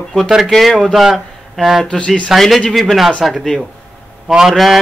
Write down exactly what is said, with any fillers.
कुतर के ओदा तुसी साइलेज भी बना सकते हो और